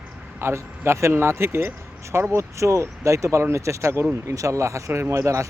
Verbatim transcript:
আর গাফেল না থেকে সর্বোচ্চ দায়িত্ব পালনের চেষ্টা করুন। ইনশাআল্লাহ হাসরের ময়দান আসবে।